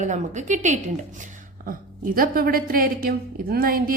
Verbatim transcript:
നമുക്ക് കിട്ടിയിട്ടുണ്ട്. ഇതപ്പോൾ ഇവിടെ എത്രയായിരിക്കും? ഇത് നയൻറ്റി